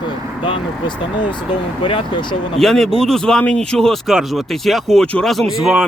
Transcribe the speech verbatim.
дану постанову в судовому порядку, якщо вона... Я не буду з вами нічого оскаржуватись, я хочу разом ви... з вами.